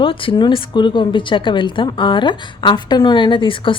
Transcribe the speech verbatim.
చిన్నుని స్కూల్కి పంపించాక వెళ్తాం, are afternoon అయినా తీసుకొస్తాం.